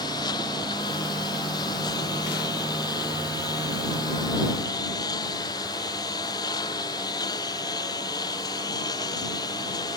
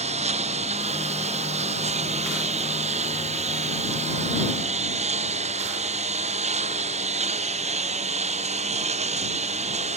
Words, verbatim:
(no speech)